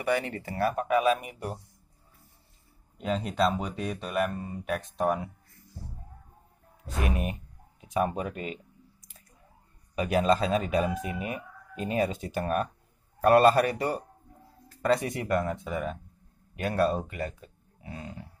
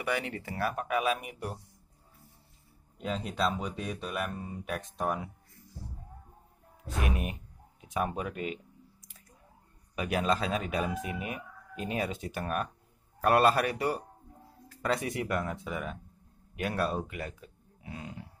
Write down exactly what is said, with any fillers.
coba ini di tengah pakai lem itu yang hitam putih itu, lem Dexton. Sini dicampur di bagian laharnya di dalam sini, ini harus di tengah. Kalau lahar itu presisi banget saudara, dia nggak oglak. hmm.